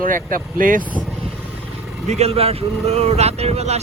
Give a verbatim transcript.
একটা প্লেস, বিকেল বেলা সুন্দর, রাতের বেলা